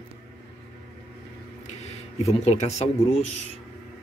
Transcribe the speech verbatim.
E vamos colocar sal grosso.